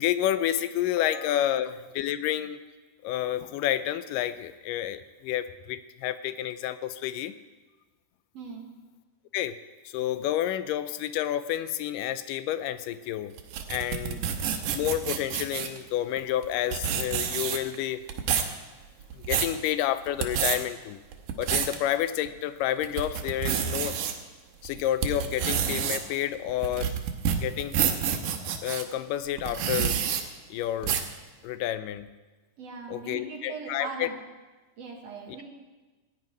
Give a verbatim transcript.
Gig work basically like uh, delivering uh, food items. Like uh, we have we have taken example Swiggy. Okay, so government jobs which are often seen as stable and secure, and more potential in government job as uh, you will be getting paid after the retirement too. But in the private sector, private jobs, there is no security of getting pay, paid or getting uh, compensated after your retirement. Yeah, Okay, many in people are. private, Yes, I agree.